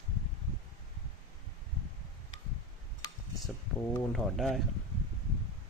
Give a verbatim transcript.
สปูนถอดได้ครับ